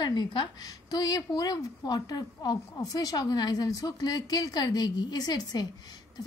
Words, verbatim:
करने का, तो ये पूरे वाटर फिश ऑर्गेनिजम्स को किल कर देगी इस से।